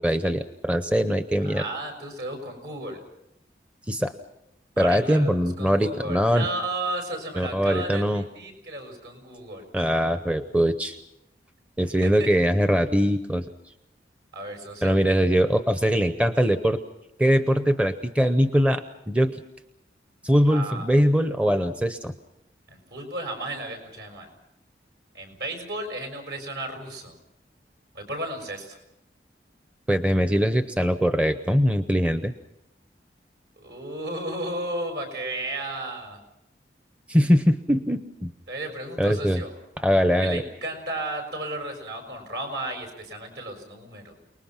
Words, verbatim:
Ahí salía, francés, no hay que mierda, Ah, tú se con Google. quizá. Pero hay Ahorita tiempo, lo busco no en ahorita, Google. no, No, eso se me no, lo acaba de ahorita no. admitir que lo busco en Google. Ah, fue puch. Estoy viendo que hace ratitos. A ver, Pero socio. mira, socio, o- a usted que le encanta el deporte, ¿qué deporte practica Nikola Jokic? ¿Fútbol, f- Ajá. béisbol o baloncesto? En fútbol jamás en la vida escuché de mal. En béisbol ese nombre suena ruso. Voy por baloncesto. Pues déjeme decirle si está en lo correcto, muy inteligente. Uh, para que vea. Entonces le pregunto, Gracias. socio. Hágale, ¿A usted le hágale. encanta todo lo relacionado con Roma y especialmente los números?